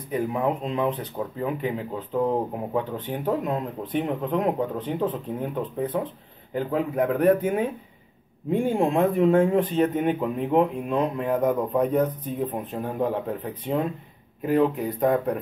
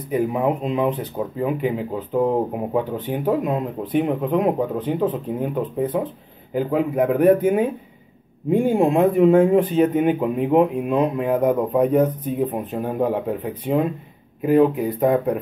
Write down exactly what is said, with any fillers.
el mouse, un mouse escorpión que me costó como cuatrocientos, no, me, sí, me costó como cuatrocientos o quinientos pesos, el cual la verdad ya tiene mínimo más de un año, sí ya tiene conmigo y no me ha dado fallas, sigue funcionando a la perfección, creo que está perfecto.